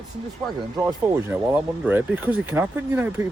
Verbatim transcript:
Some swagger and drives forward, you know, while I'm under it, because it can happen, you know, people.